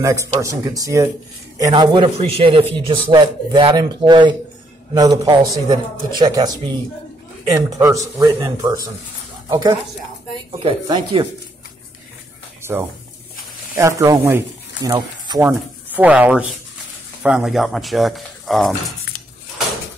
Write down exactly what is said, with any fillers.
next person could see it. And I would appreciate if you just let that employee know the policy that the check has to be in person, written in person. Okay? Okay, thank you. So, after only, you know, four, four hours, finally got my check. Um,